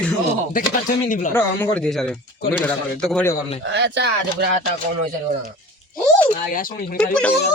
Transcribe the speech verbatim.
দেখি পাঁচ ছয় মিনিট ব্লগ আমি করে দিই সারে ভিডিওটা করে তো ভিডিও করনে আচ্ছা আজ পুরা তা কম হইছে না আগে শুনি শুনি